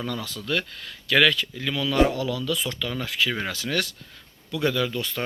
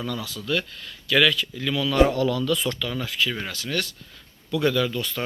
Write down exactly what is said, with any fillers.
asılıdır. Gərək limonları alanda sortlarına fikir verəsiniz. Bu qədər dostlar.